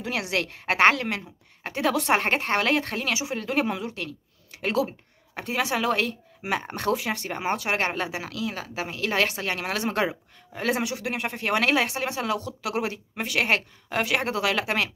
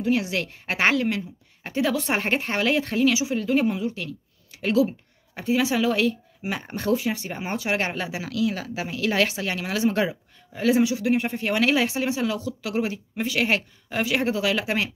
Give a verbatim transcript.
الدنيا ازاي، اتعلم منهم، ابتدي ابص على حاجات حواليا تخليني اشوف الدنيا بمنظور تاني. الجبن، ابتدي مثلا اللي هو ايه، ما اخوفش نفسي بقى، ما اقعدش اراجع، لا ده انا ايه، لا ده ايه اللي هيحصل يعني، ما انا لازم اجرب، لازم اشوف الدنيا مش عارفه فيها، وانا ايه اللي هيحصل لي مثلا لو خدت التجربه دي، مفيش اي حاجه، مفيش اي حاجه تتغير، لا تمام